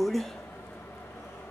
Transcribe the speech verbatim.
food.